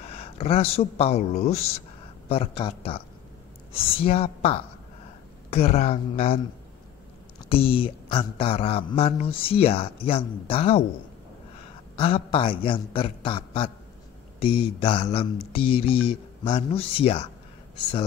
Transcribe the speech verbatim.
Rasul Paulus berkata, siapa gerangan di antara manusia yang tahu apa yang terdapat di dalam diri manusia